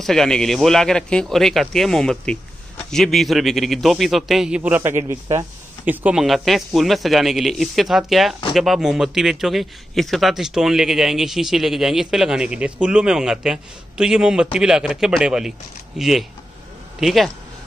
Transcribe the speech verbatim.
सजाने के लिए वो ला के रखें। और एक आती है मोमबत्ती, ये बीस रुपये बिक्री की, दो पीस होते हैं, ये पूरा पैकेट बिकता है। इसको मंगाते हैं स्कूल में सजाने के लिए। इसके साथ क्या है, जब आप मोमबत्ती बेचोगे इसके साथ स्टोन लेके जाएंगे, शीशे लेके जाएंगे इस पे लगाने के लिए, स्कूलों में मंगाते हैं। तो ये मोमबत्ती भी ला के रखे बड़े वाली, ये ठीक है।